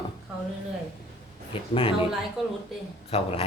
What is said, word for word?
เข้าเรื่อยๆเฮ็ดมานี่เข้าหลายก็หลุดเด้เข้าหลาย